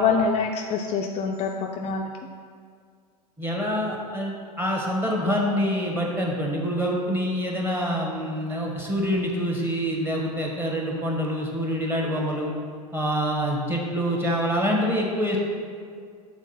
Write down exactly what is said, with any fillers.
వాళ్ళనెలా express చేస్తూ ఉంటారు పక్కన వాళ్ళకి? ఎలా అన్ ఆ సందర్భాన్ని బట్టనుకోండి. ఇప్పుడు గబుక్కుని ఏదైనా హ్మ్, ఒక సూర్యుడిని చూసి, లేకపోతే ఒక రెండు కొండలు, సూర్యుడు ఇలాంటి బొమ్మలు, ఆహ్, చెట్లు, చేమలు అలాంటివి ఎక్కువ